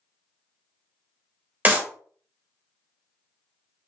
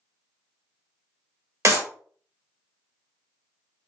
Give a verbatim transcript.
(no speech)